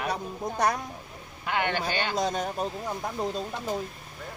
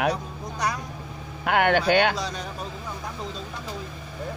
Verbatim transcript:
Năm bốn tám. Hai là khé. Lên tôi cũng năm tám đuôi, tôi cũng tám đuôi.